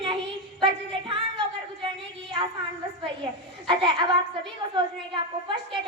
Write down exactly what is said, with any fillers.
नहीं, पर जिसे ठान लो कर गुजरने की आसान बस वही है। अतः अब आप सभी को सोचना है कि आपको फर्स्ट